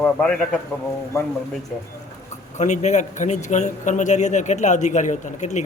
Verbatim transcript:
બારી નખત મનમાં બેચ્યો ખનિજ ભેગા ખનિજ કર્મચારી હતા કેટલા અધિકારીઓ હતા કેટલી